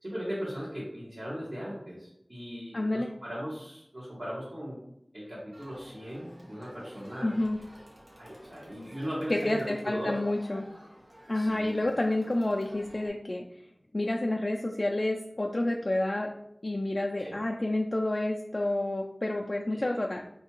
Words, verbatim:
Simplemente personas que iniciaron desde antes, y nos Ándale. comparamos nos comparamos con el capítulo cien de una persona, Ujú. ay, o sea, y y uno apenas Que está en el te te capítulo falta dos. mucho. Ajá, y Sí. luego también, como dijiste, de que miras en las redes sociales otros de tu edad y miras de: Sí. "Ah, tienen todo esto", pero, pues, muchas, Sí. o sea